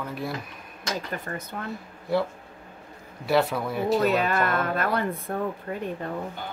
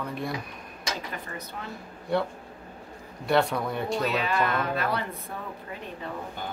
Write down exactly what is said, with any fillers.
Again. Like the first one? Yep. Definitely a killer yeah, clown. That one's so pretty though.